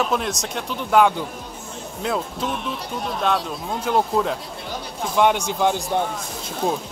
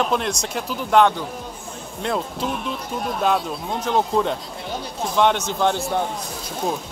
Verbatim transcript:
Japonês, isso aqui é tudo dado. Meu, tudo, tudo dado. Muita loucura. E vários e vários dados. Tipo...